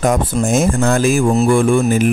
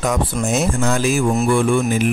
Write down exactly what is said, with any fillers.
Stops ఉన్నాయి. తెనాలి, ఒంగోలు, నెల్లూరు